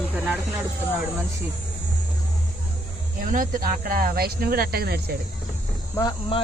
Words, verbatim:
ఇంకా నడుకు నడుస్తున్నాడు మనిషి. ఏమన్నా అక్కడ వైష్ణవి కూడా అట్టగా నడిచాడు. మా